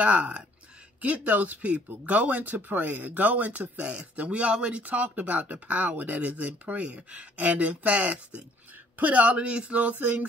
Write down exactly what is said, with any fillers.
God. Get those people. Go into prayer. Go into fasting. We already talked about the power that is in prayer and in fasting. Put all of these little things